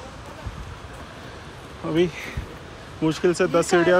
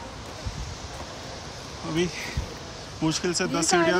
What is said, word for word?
अभी मुश्किल से दस सीढ़ियाँ